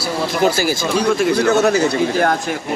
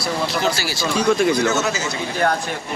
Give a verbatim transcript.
করতে গেছিল কি করতে গেছিল আছে